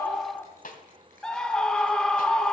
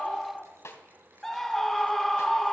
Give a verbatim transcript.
(no speech)